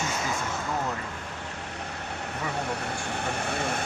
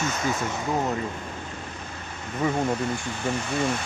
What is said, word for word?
шість тисяч доларів. Двигун один і шість бензин.